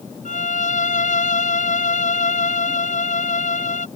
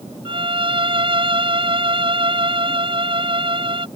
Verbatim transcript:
(no speech)